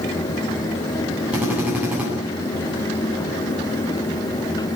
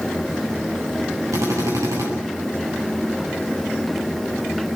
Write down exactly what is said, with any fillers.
(no speech)